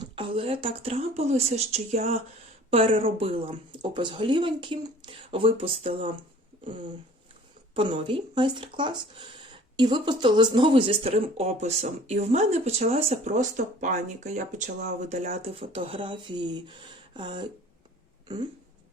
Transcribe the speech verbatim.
Але так трапилося, що я переробила опис голівоньки, випустила по новій майстер-клас і випустила знову зі старим описом. І в мене почалася просто паніка. Я почала видаляти фотографії.